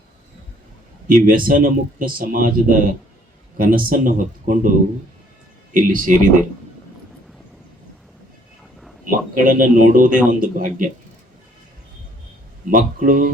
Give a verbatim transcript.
ಈ ವ್ಯಸನ ಮುಕ್ತ ಸಮಾಜದ ಕನಸನ್ನು ಹೊತ್ತುಕೊಂಡು ಇಲ್ಲಿ ಸೇರಿದೆ. ಮಕ್ಕಳನ್ನು ನೋಡೋದೇ ಒಂದು ಭಾಗ್ಯ. ಮಕ್ಕಳು